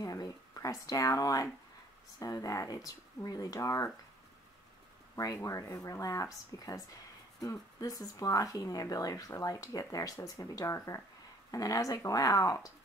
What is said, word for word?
Let me press down on so that it's really dark right where it overlaps, because this is blocking the ability for light to get there, so it's going to be darker. And then as I go out,